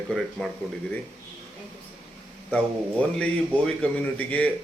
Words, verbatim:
Decorate ಮಾಡ್ಕೊಂಡಿದ್ದೀರಿ. ತಾವು only Bhovi ಕಮ್ಯುನಿಟಿಗೆ